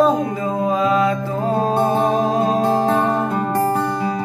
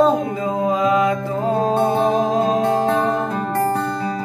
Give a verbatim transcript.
Doa